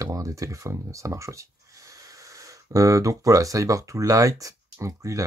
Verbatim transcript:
avoir des téléphones, ça marche aussi. Euh, donc voilà, CyberTool Lite. Donc lui, il a